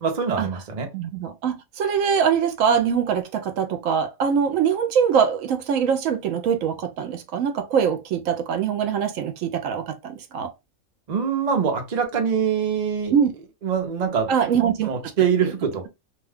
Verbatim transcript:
ま、そういうのはありあ、ましたね。なるほど。あ、それであれですか、日本から来た方とか、あの、ま、日本人がたくさんいらっしゃるっていうのはどうやって分かったんですか？なんか声を聞いたとか、日本語で話してるの聞いたから分かったんですか？うーん、ま、もう明らかに、うん。ま、なんか、あ、日本人っその着ているぽかったっていう。服と